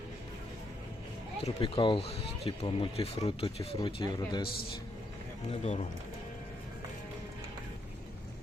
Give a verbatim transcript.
Тропікал, типу мультифрут, тутіфруті, євро десять. Недорого.